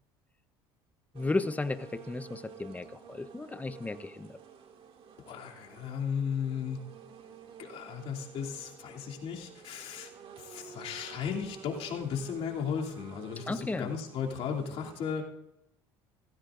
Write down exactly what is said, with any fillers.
Würdest du sagen, der Perfektionismus hat dir mehr geholfen oder eigentlich mehr gehindert? Boah, ähm, g das ist weiß ich nicht. Wahrscheinlich doch schon 'n bisschen mehr geholfen. Also, wenn ich das so Okay. ganz neutral betrachte